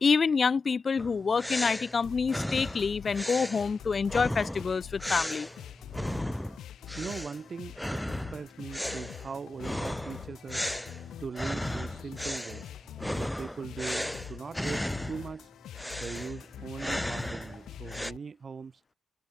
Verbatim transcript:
Even young people who work in I T companies take leave and go home to enjoy festivals with family. You know, one thing that inspires me is how Odisha teaches us to live in a simple way. People do, do not waste too much, they use only what they need. So many homes